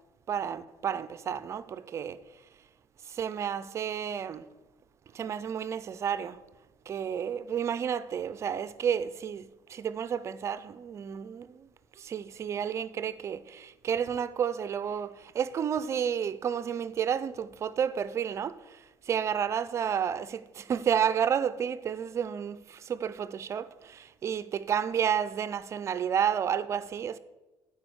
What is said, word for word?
para, para empezar, ¿no? Porque se me hace, se me hace muy necesario que, pues imagínate, o sea, es que si, si te pones a pensar, si, si alguien cree que, que eres una cosa y luego, es como si, como si mintieras en tu foto de perfil, ¿no? Si agarraras a, si te agarras a ti y te haces un super Photoshop y te cambias de nacionalidad o algo así, o sea,